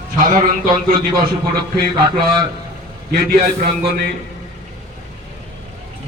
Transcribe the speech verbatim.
সাধারণতন্ত্র দিবস উপলক্ষে কাটোয়া কেডিআই প্রাঙ্গণে